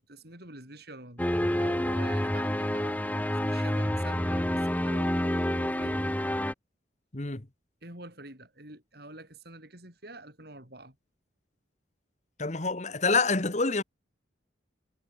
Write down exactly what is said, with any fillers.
تسميته بالسبيشال وان. امم ايه هو الفريق ده؟ ال- هقول لك السنه اللي كسب فيها ألفين وأربعة. طب ما هو ما... لا انت تقول لي